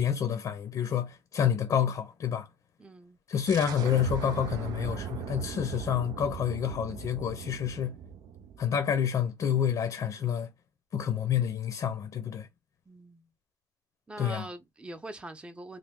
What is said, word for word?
连锁的反应，比如说像你的高考，对吧？嗯，就虽然很多人说高考可能没有什么，但事实上高考有一个好的结果，其实是很大概率上对未来产生了不可磨灭的影响嘛，对不对？嗯，对呀。那也会产生一个问